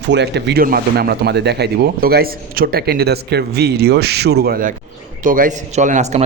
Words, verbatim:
ফুল একটা ভিডিওর মাধ্যমে আমরা তোমাদের দেখাই দিব। তো গাইস ছোট্ট একটা ইন্ডিয়ান ভিডিও শুরু করা যাক। তো গাইস চলেন আজকে আমরা